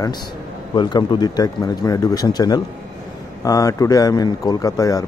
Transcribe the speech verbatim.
Friends, welcome to the Tech Management Education channel. Uh, today I am in Kolkata airport.